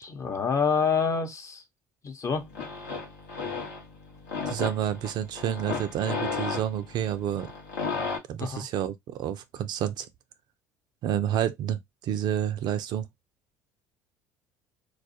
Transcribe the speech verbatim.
Was? Wieso? Die sagen mal, bis ein chillen, also jetzt eine gute Saison, okay, aber dann muss Aha. es ja auf, auf konstant ähm, halten, ne? Diese Leistung.